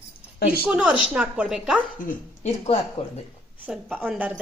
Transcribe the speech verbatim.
ಇದಕ್ಕೂ ಅರಿಶಿನ ಹಾಕೊಳ್ಬೇಕಾ? ಇದಕ್ಕೂ ಹಾಕೊಳ್ಬೇಕು ಸ್ವಲ್ಪ, ಒಂದ್ ಅರ್ಧ